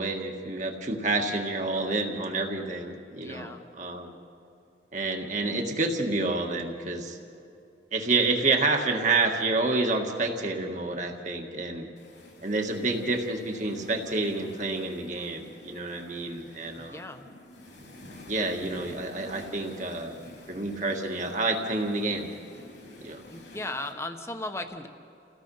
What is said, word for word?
If you have true passion, you're all in on everything, you know? Yeah. Um, and and it's good to be all in because if you're if you're half and half, you're always on spectator mode, I think. And and there's a big difference between spectating and playing in the game. You know what I mean? And um, Yeah. yeah, you know, I I, I think uh, for me personally, I, I like playing the game. You know. Yeah, on some level, I can